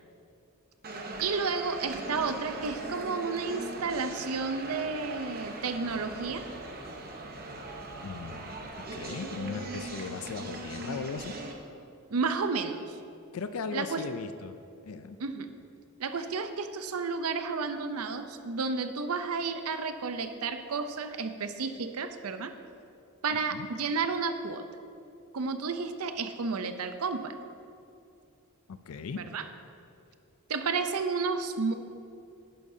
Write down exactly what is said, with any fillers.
Y luego esta otra que es como una instalación de tecnología. Una especie de base bajo tierra o algo así. Más o menos. Creo que algo La así cuest- he visto. Eh, Ujú. La cuestión es que estos son lugares abandonados donde tú vas a ir a recolectar cosas específicas, ¿verdad? Para ujú. llenar una cuota. Como tú dijiste, es como Lethal Company, Ok. ¿verdad? Te aparecen unos